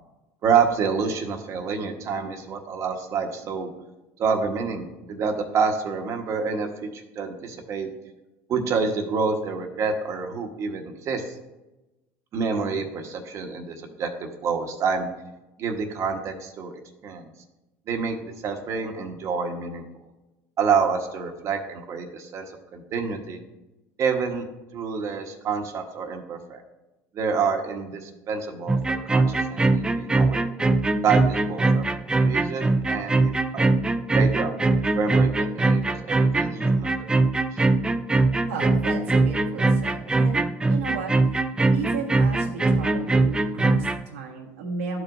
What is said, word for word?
Perhaps the illusion of a linear time is what allows life so to have a meaning. Without the past to remember and a future to anticipate, who choice the growth and regret or who even exists? Memory, perception, and the subjective flow of time give the context to experience. They make the suffering and joy meaningful, allow us to reflect and create a sense of continuity, even through their constructs or imperfect. They are indispensable for consciousness and knowing. Time is both from reason and a playground, framework that enables every human. Wow, that's beautifully said. And you know what? Even as we talk about constant time, a memory